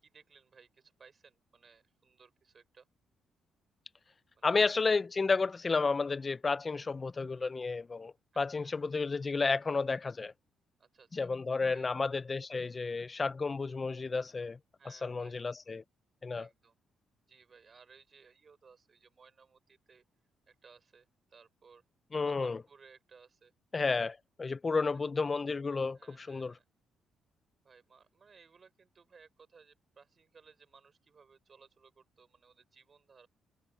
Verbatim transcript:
কি দেখলেন ভাই? কিছু পাইছেন? মানে সুন্দর কিছু একটা? মানে আমি আসলে চিন্তা করতেছিলাম আমাদের যে প্রাচীন সভ্যতাগুলো নিয়ে এবং প্রাচীন সভ্যতাগুলো যেগুলো এখনো দেখা যায়। আচ্ছা, আচ্ছা। যেমন ধরেন হ্যাঁ, আমাদের দেশে এই যে ষাট গম্বুজ মসজিদ আছে, হ্যাঁ আহসান ভাই। মঞ্জিল আছে, তাই না? একদম। জি ভাই। আর এই যে ইয়েও তো আছে, ওই যে ময়নামতিতে একটা আছে। তারপর হুম, পাহাড়পুরে একটা আছে। হ্যাঁ, ওই যে পুরনো মানে বুদ্ধ মন্দিরগুলো খুব হ্যাঁ, হ্যাঁ, সুন্দর। হ্যাঁ। ভাই মা মানে এগুলা কিন্তু ভাই এক কথায় যে প্রাচীনকালে যে মানুষ কিভাবে চলাচল করতো মানে ওদের জীবনধারা